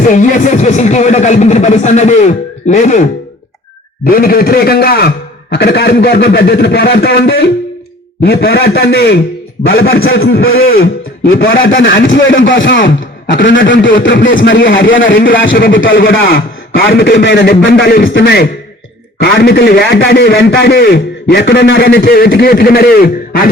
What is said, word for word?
ESI facility కూడా కల్పించిన పరిస్థితి అన్నది లేదు. దీనికి వ్యతిరేకంగా అక్కడ కార్మిక వర్గం పెద్ద ఎత్తున పోరాడుతూ ఉంది. ఈ పోరాటాన్ని బలపరచాల్సి పోయి ఈ పోరాటాన్ని అణిచివేయడం కోసం అక్కడ ఉన్నటువంటి ఉత్తరప్రదేశ్ మరియు హర్యానా రెండు రాష్ట్ర ప్రభుత్వాలు కూడా కార్మికుల మీద నిర్బంధాలు విధిస్తున్నాయి. కార్మికులు వేటాడి వెంటాడి ఎక్కడున్నారని వెతికి వెతికి మరి